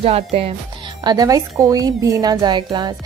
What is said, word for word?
जाते हैं, अदरवाइज़ कोई भी ना जाए क्लास।